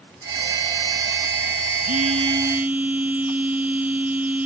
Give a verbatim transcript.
(no speech)